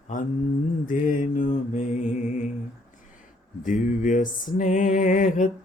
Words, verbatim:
അന്ത്യനുമേ ദിവ്യ സ്നേഹ